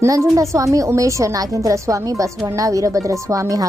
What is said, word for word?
Nanjundaswamy, Umesh, Nagendra Swami, Basavanna, Veerabhadra Swamy